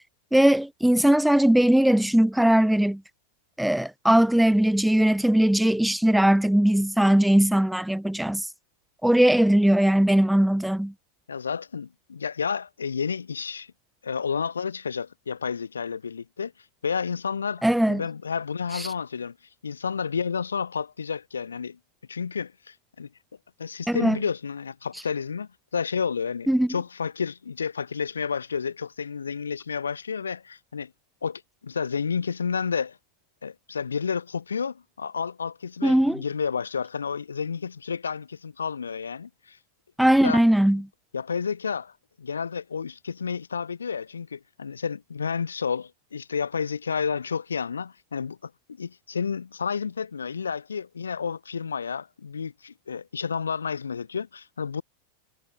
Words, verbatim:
Ve insan sadece beyniyle düşünüp karar verip e, algılayabileceği, yönetebileceği işleri artık biz sadece insanlar yapacağız. Oraya evriliyor yani benim anladığım. Ya zaten ya, ya e, yeni iş e, olanakları çıkacak yapay zeka ile birlikte veya insanlar, Evet, ben her, bunu her zaman söylüyorum. İnsanlar bir yerden sonra patlayacak yani. Hani çünkü hani sistemi evet. biliyorsun, yani kapitalizmi da şey oluyor yani, Hı hı. çok fakir iyice fakirleşmeye başlıyor, ze- çok zengin zenginleşmeye başlıyor ve hani o ke- mesela zengin kesimden de e, mesela birileri kopuyor, a- alt, alt Hı kesime hı. girmeye başlıyor artık. Hani o zengin kesim sürekli aynı kesim kalmıyor yani. Aynen Mesela aynen. yapay zeka genelde o üst kesime hitap ediyor ya. Çünkü hani sen mühendis ol, işte yapay zekadan çok iyi anla. Yani bu senin sana hizmet etmiyor. İlla ki yine o firmaya, büyük e, iş adamlarına hizmet ediyor. Hani bu